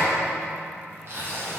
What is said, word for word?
(no speech)